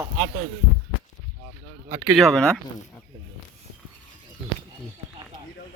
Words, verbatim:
আট কেজি হবে না?